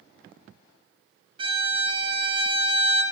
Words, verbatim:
(no speech)